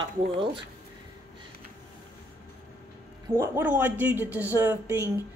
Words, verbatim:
world. What, what do I do to deserve being